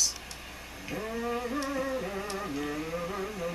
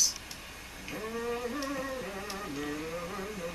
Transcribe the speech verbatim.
(no speech)